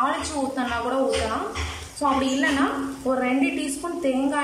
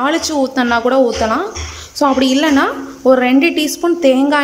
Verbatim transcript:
தாளிச்சு ஊத்தனா கூட ஊத்தலாம். ஸோ அப்படி இல்லைன்னா ஒரு ரெண்டு டீஸ்பூன் தேங்காய்